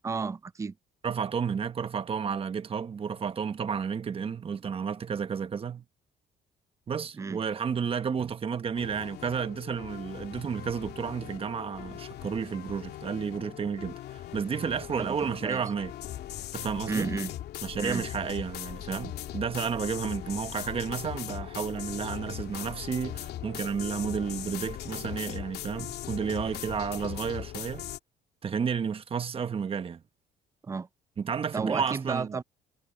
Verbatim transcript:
اه اكيد. رفعتهم هناك ورفعتهم على جيت هاب ورفعتهم طبعا على لينكد ان، قلت انا عملت كذا كذا كذا. بس امم. والحمد لله جابوا تقييمات جميله يعني، وكذا اديتها لل- اديتهم لكذا دكتور عندي في الجامعه، شكروا لي في البروجكت، قال لي بروجكت جميل جدا. بس دي في الاخر طب والاول مشاريع كويس. وهميه، انت فاهم قصدي؟ امم. مشاريع مش امم. حقيقيه يعني، فاهم؟ داتا انا بجيبها من موقع كاجل مثلا، بحاول اعمل لها اناليسيز مع نفسي، ممكن اعمل لها موديل بريدكت مثلا إيه يعني، فاهم؟ موديل اي اي كده على صغير شويه، تفهمني؟ لاني مش متخصص قوي في المجال يعني. اه. انت عندك في طب الجامعه واكيد بقى، اصلا. طب